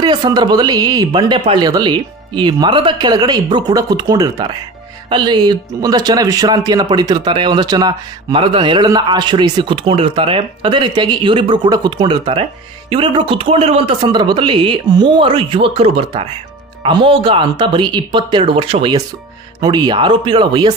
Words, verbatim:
ಸಂದರ್ಭದಲ್ಲಿ ಈ ಬಂಡೆಪಾಳ್ಯದಲ್ಲಿ ಈ ಮರದ ಕೆಳಗಡೆ ಇಬ್ಬರು ಕೂಡ ಕುತ್ಕೊಂಡಿರ್ತಾರೆ. ಅಲ್ಲಿ ಒಂದಷ್ಟು ಜನ ವಿಶ್ರಾಂತಿಯನ್ನು ಪಡಿತಿರ್ತಾರೆ, ಒಂದಷ್ಟು ಜನ ಮರದ ನೆರಳನ್ನು ಆಶ್ರಯಿಸಿ ಕುತ್ಕೊಂಡಿರ್ತಾರೆ. ಅದೇ ರೀತಿಯಾಗಿ ಇವರಿಬ್ಬರು ಕೂಡ ಕುತ್ಕೊಂಡಿರ್ತಾರೆ. ಇವರಿಬ್ಬರು ಕುತ್ಕೊಂಡಿರುವಂಥ ಸಂದರ್ಭದಲ್ಲಿ ಮೂವರು ಯುವಕರು ಬರ್ತಾರೆ. ಅಮೋಘ ಅಂತ ಬರೀ ಇಪ್ಪತ್ತೆರಡು ವರ್ಷ ವಯಸ್ಸು. ನೋಡಿ, ಈ ಆರೋಪಿಗಳ ವಯಸ್ಸು